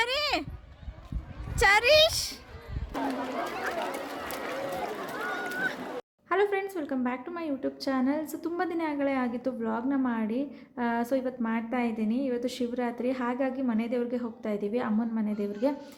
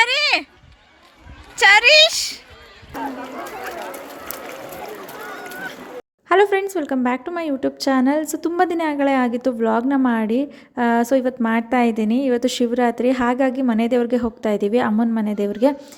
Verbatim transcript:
Cari, Cherish. Hello friends, welcome back to my YouTube channel. So ತುಂಬ ದಿನಗಳೇ ಆಗಿತ್ತು ವ್ಲಾಗ್ನ ಮಾಡಿ. ಸೊ ಇವತ್ತು ಮಾಡ್ತಾ ಇದ್ದೀನಿ. ಇವತ್ತು ಶಿವರಾತ್ರಿ, ಹಾಗಾಗಿ ಮನೆ ದೇವ್ರಿಗೆ ಹೋಗ್ತಾ ಇದ್ದೀವಿ, ಅಮ್ಮನ ಮನೆ ದೇವ್ರಿಗೆ.